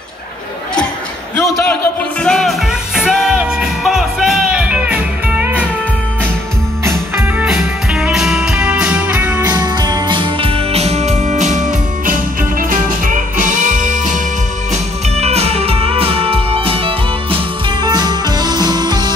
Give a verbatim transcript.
Lutar com o Sam, Sam, você!